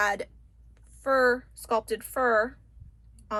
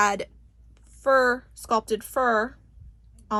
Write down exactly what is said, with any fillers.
had fur, sculpted fur